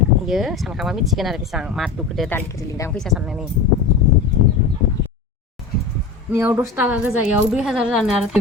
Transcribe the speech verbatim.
Iya, sama-sama mijikan ada pisang madu gede tali gede lindang bisa sama nih. Ini udah setengah gaza ya, udah hajar